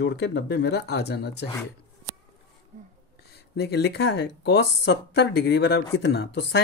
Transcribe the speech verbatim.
जोड़ के नब्बे मेरा आ जाना चाहिए। देखिए लिखा है कॉस सत्तर डिग्री बराबर कितना, तो साइन